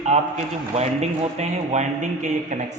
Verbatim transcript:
आपके जो वाइंडिंग होते हैं, वाइंडिंग के ये कनेक्शन